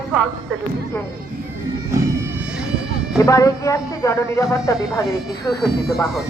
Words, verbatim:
এবার এগিয়ে আসছে জননিরাপত্তা বিভাগের একটি সুসজ্জিত বাহন।